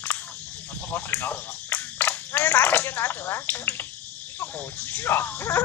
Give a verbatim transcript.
他把水拿走了。那就拿水就拿走啊。你个好机智啊！